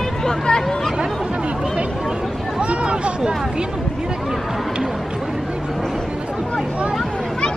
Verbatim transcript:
Хорошо, кинул две ракеты.